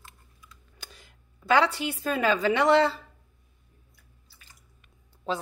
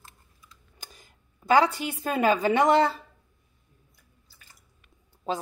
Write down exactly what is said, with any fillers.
about a teaspoon of vanilla.